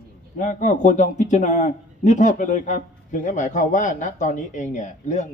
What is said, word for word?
นะก็ควรต้องพิจารณานิรโทษไปเลยครับคือให้หมายความว่าณตอนนี้เองเนี่ยเรื่อง